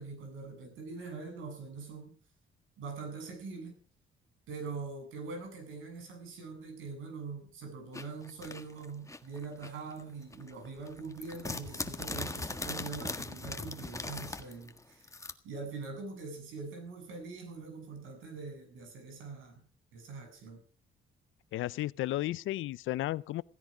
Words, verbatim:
y cuando de repente vienes a ver, no, los sueldos son bastante asequibles, pero qué bueno que tengan esa visión de que, bueno, se propongan sueldos bien atajados y, y los iban cumpliendo, y al final como que se sienten muy felices, muy reconfortantes de, de hacer esa, esas acciones. Es así, usted lo dice y suena como